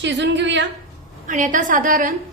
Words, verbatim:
शिजून घेऊया आणि आता साधारण